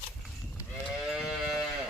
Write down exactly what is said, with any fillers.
(no speech)